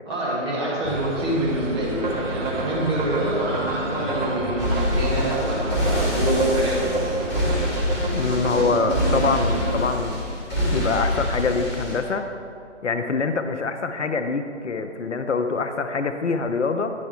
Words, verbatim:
اه يعني عارفه الروتين بالنسبه لي يعني انا بحب مم، هو طبعا طبعا يبقى احسن حاجه ليك هندسه، يعني في اللي انت مش احسن حاجه ليك في اللي انت قلته، احسن حاجه فيها رياضه